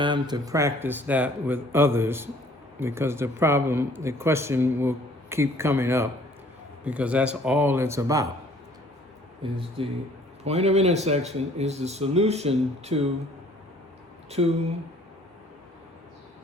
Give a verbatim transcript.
time to practice that with others, because the problem, the question will keep coming up, because that's all it's about. Is the point of intersection is the solution to two